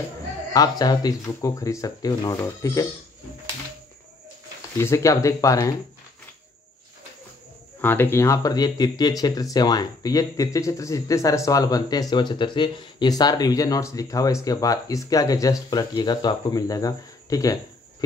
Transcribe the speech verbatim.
आप चाहो तो इस बुक को खरीद सकते हो, नो डाउट। ठीक है, जैसे कि आप देख पा रहे हैं, हाँ देखिए यहाँ पर ये तृतीय क्षेत्र सेवाएं, तो ये तृतीय क्षेत्र से जितने सारे सवाल बनते हैं सेवा क्षेत्र से, ये सारे रिवीजन नोट्स लिखा हुआ है। इसके बाद इसके आगे जस्ट पलटिएगा तो आपको मिल जाएगा। ठीक है,